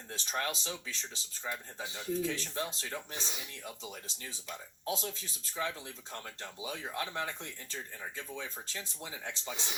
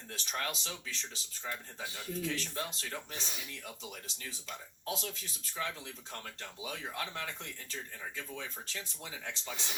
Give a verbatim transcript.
in this trial, so be sure to subscribe and hit that notification bell so you don't miss any of the latest news about it. Also, if you subscribe and leave a comment down below, you're automatically entered in our giveaway for a chance to win an Xbox Series